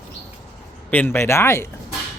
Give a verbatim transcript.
เป็นไปได้